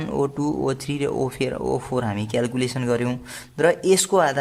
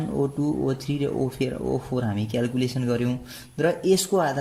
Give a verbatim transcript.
O two O three र O four O four हामी calculation गर्यौं र यसको आधारमा